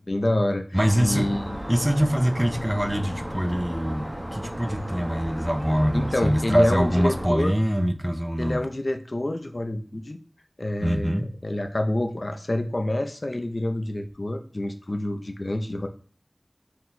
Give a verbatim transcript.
bem da hora. Mas isso, E isso de fazer crítica a Hollywood, tipo, ele. Que tipo de tema eles abordam? Assim, então, eles ele é trazem um algumas diretor, polêmicas ou ele é não? um diretor de Hollywood. É, Uhum. ele acabou, a série começa ele virando diretor de um estúdio gigante de Hollywood.